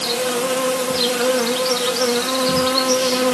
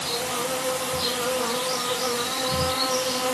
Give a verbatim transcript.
(no speech)